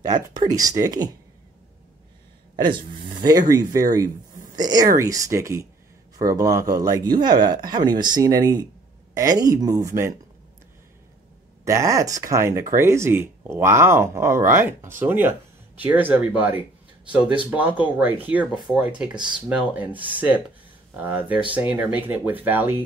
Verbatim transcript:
That's pretty sticky. That is very, very, very sticky for a Blanco. Like, you have, haven't even seen any any movement. That's kind of crazy. Wow. All right. Asunya. Cheers, everybody. So this Blanco right here, before I take a smell and sip, uh, they're saying they're making it with Valley